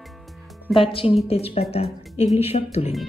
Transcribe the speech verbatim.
দারচিনি, তেজপাতা এগুলি সব তুলে নিলাম।